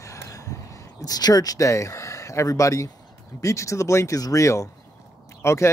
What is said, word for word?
It's church day, everybody. Beat You to the Blink is real, okay?